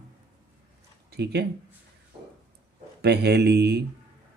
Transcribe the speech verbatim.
ठीक है, पहली